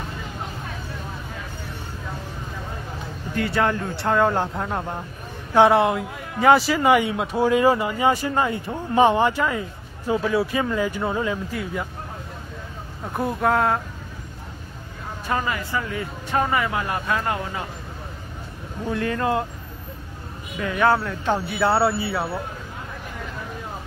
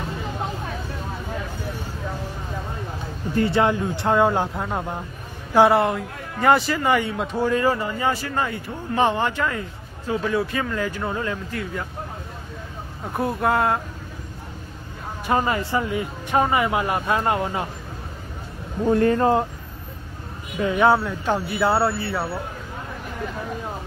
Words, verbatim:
ဒီကြလူ၆ယောက်လာဖမ်းတာပါဒါတော့ည၈နာရီမထိုးရတော့နော်ည၈နာရီထိုးမှဝါကြရင်ဆိုဘယ်လိုဖြစ်မလဲကျွန်တော်တို့လည်းမသိဘူးဗျအခုက၆နာရီ၁၄၆နာရီမှလာဖမ်းတာပေါ့နော်မိုးလင်းတော့ဘယ်ရမလဲတောင်ကြီးတာတော့ညှိတာပေါ့